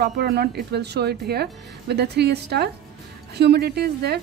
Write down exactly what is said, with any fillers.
proper or not, it will show it here with the three stars. Humidity is there